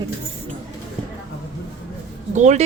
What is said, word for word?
Gold